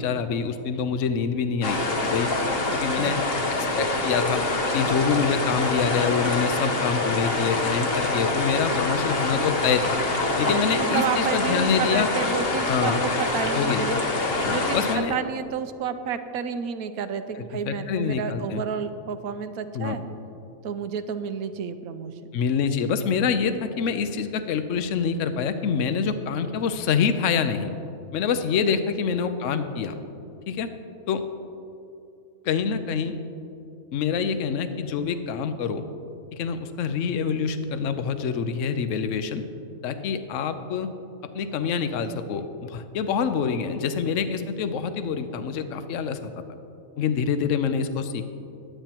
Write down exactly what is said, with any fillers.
यार अभी उस दिन तो मुझे नींद भी नहीं आई भाई, क्योंकि मैंने एक्सपेक्ट किया था कि जो भी मुझे काम दिया गया वो मैंने सब काम पूरे किए, टाइम पर किए, तो मेरा प्रमोशन होना तो तय था। लेकिन मैंने मतलब इस आप चीज़ पर ध्यान नहीं दिया। मैनेजर थे तो किसी हाँ, को पता ही नहीं है। देखिए बस मैंने पता नहीं है तो उसको आप फैक्टर इन ही नहीं कर रहे थे कि भाई मैं फैक्टर ही तो नहीं मेरा निकालते हैं। ओवरऑल परफॉर्मेंस अच्छा हाँ। है, तो मुझे तो मिलनी चाहिए प्रमोशन। मिलनी चाहिए। बस मेरा ये था कि मैं इस चीज़ का कैलकुलेशन नहीं कर पाया कि मैंने जो काम किया वो सही था या नहीं। मैंने बस ये देखा कि मैंने वो काम किया, ठीक है? तो कहीं न कहीं मेरा ये कहना है कि जो भी काम करो, ठीक है ना? उसका री-इवैल्यूएशन करना बहुत ज़रूरी है, रिवैल्यूएशन, ताकि आप अपनी कमियाँ निकाल सको। भ ये बहुत बोरिंग है, जैसे मेरे केस में तो ये बहुत ही बोरिंग था, मुझे काफ़ी आलस आता था। लेकिन धीरे-धीरे मैंने इसको सीख